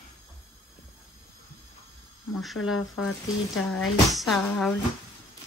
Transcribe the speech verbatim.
মশলা পাতি ডাল চাউল